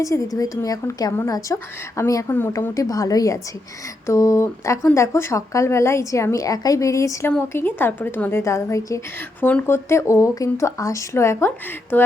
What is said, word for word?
দিদিভাই তুমি এখন কেমন আছো? আমি এখন মোটামুটি ভালোই আছি। তো এখন দেখো সকালবেলায় যে আমি একাই বেরিয়েছিলাম ওয়াকিংয়ে, তারপরে তোমাদের দাদাভাইকে ফোন করতে ও কিন্তু আসলো এখন। তো